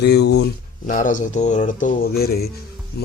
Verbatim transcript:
येऊन नाराज होतो, रडतो वगैरे.